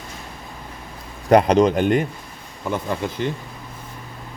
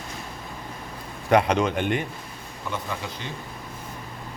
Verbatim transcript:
ارتاح هدول قال لي خلص اخر شيء